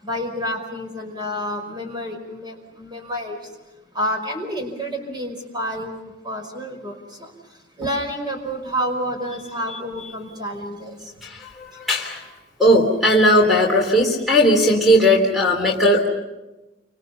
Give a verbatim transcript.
biographies and uh, memory, me- memoirs uh, can be incredibly inspiring for personal growth. So, learning about how others have overcome challenges. Oh, I love biographies. I recently read uh, Michael